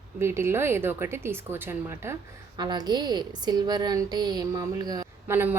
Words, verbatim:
వీటిల్లో ఏదో ఒకటి తీసుకోవచ్చు అనమాట. అలాగే సిల్వర్ అంటే మామూలుగా మనం